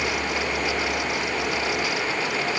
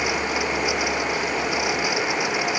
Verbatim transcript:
(no speech)